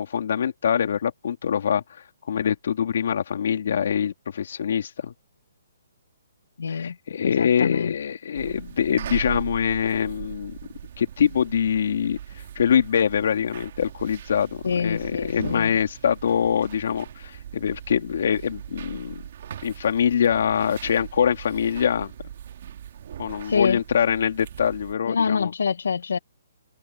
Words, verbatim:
fondamentale, per l'appunto lo fa, come hai detto tu prima, la famiglia e il professionista. Eh, e, e, e diciamo è, che tipo di, cioè lui beve praticamente, alcolizzato, sì, e, sì, e, sì. Ma è stato, diciamo, perché è, è, in famiglia, c'è ancora in famiglia, oh, non sì. voglio entrare nel dettaglio, però no, diciamo... no, c'è, c'è, c'è.